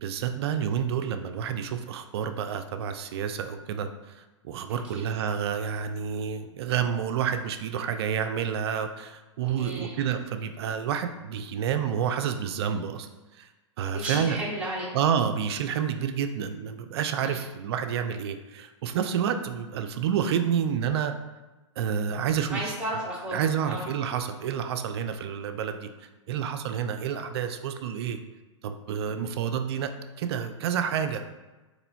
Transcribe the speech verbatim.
بالذات بقى اليومين دول لمّا الواحد يشوف أخبار بقى تبع السياسة أو كده، وأخبار كلّها غ يعني غَم والواحد مش في إيده حاجة يعملها و إمم. وكده، فبيبقى الواحد بينام وهو حاسس بالذنب أصلًا، بيشيل ففعلًا حِمل عليك. آه، بيشيل حِمل كبير جدًا، ما بيبقاش عارف الواحد يعمل إيه، وفي نفس الوقت بيبقى الفضول واخدني إن أنا آآ عايز عايز أشوف، تعرف الأخبار، عايز أعرف إيه آه. اللي حصل، إيه اللي حصل هنا في البلد دي، إيه اللي حصل هنا، إيه الأحداث، وصلوا لإيه، طب المفاوضات دي ن كده كذا حاجة.